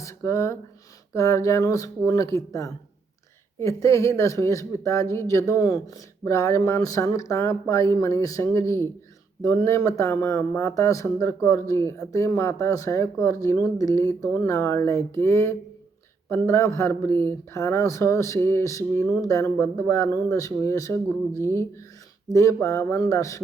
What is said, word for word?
ਕਾਰਜਾਂ ਨੂੰ ਸੰਪੂਰਨ ਕੀਤਾ। ਇੱਥੇ ਹੀ ਦਸ਼ਮੇਸ਼ ਪਿਤਾ ਜੀ ਜਦੋਂ ਬਿਰਾਜਮਾਨ ਸਨ ਤਾਂ ਭਾਈ ਮਨੀ ਸਿੰਘ ਜੀ ਦੋਨੇ ਮਾਤਾਵਾਂ ਮਾਤਾ ਸੁੰਦਰ ਕੌਰ ਜੀ ਅਤੇ ਮਾਤਾ ਸਾਹਿਬ ਕੌਰ ਜੀ ਨੂੰ ਦਿੱਲੀ ਤੋਂ ਨਾਲ ਲੈ ਕੇ ਪੰਦਰਾਂ ਫਰਵਰੀ ਅਠਾਰਾਂ ਸੌ ਛੇ ਈਸਵੀ ਨੂੰ ਦਿਨ ਬੁੱਧਵਾਰ ਨੂੰ ਦਸ਼ਮੇਸ਼ ਗੁਰੂ ਜੀ ਦੇ ਪਾਵਨ ਦਰਸ਼ਨ